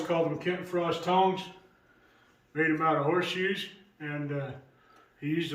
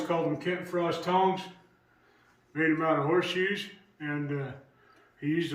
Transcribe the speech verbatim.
Call them Kent Frost tongs. Made them out of horseshoes, and uh, he used